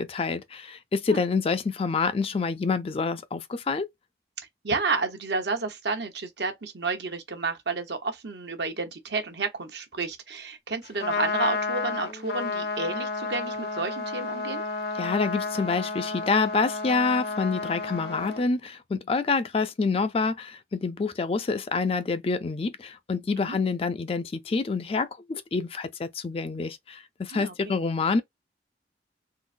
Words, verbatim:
geteilt. Ist dir denn in solchen Formaten schon mal jemand besonders aufgefallen? Ja, also dieser Sasa Stanic, der hat mich neugierig gemacht, weil er so offen über Identität und Herkunft spricht. Kennst du denn noch andere Autorinnen, Autoren, die ähnlich zugänglich mit solchen Themen umgehen? Ja, da gibt's zum Beispiel Shida Basja von „Die drei Kameraden“ und Olga Grasnjanova mit dem Buch „Der Russe ist einer, der Birken liebt“, und die Mhm. behandeln dann Identität und Herkunft ebenfalls sehr zugänglich. Das Ah, heißt, ihre okay. Romane